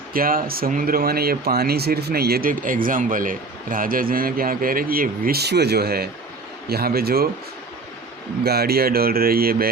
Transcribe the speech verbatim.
क्या समुद्र माने ये पानी सिर्फ नहीं, ये तो एक एग्जाम्पल है। राजा जनक यहाँ कह रहे कि ये विश्व जो है, यहाँ पे जो गाड़ियाँ डोल रही है,